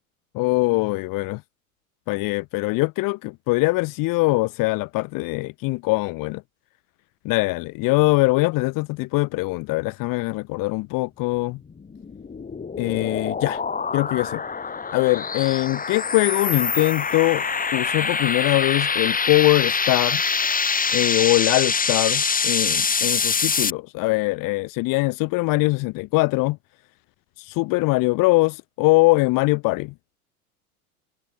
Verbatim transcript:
Uy, bueno, fallé, pero yo creo que podría haber sido, o sea, la parte de King Kong, bueno. Dale, dale. Yo, a ver, voy a plantear otro tipo de pregunta. A ver, déjame recordar un poco. Eh, ya, creo que ya sé. A ver, ¿en qué juego Nintendo usó por primera vez el Power Star eh, o el All Stars en, en sus títulos? A ver, eh, sería en Super Mario sesenta y cuatro, Super Mario Bros. O en Mario Party.